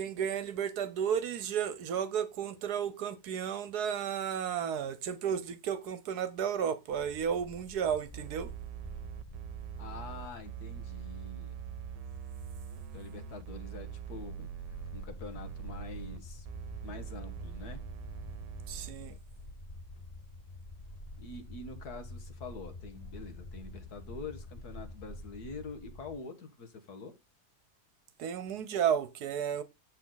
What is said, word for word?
Quem ganha a Libertadores joga contra o campeão da Champions League, que é o campeonato da Europa. Aí é o Mundial, entendeu? Ah, entendi. Então, a Libertadores é tipo um campeonato mais, mais amplo, né? Sim. E, e no caso você falou, tem, beleza, tem Libertadores, Campeonato Brasileiro, e qual o outro que você falou? Tem o Mundial, que é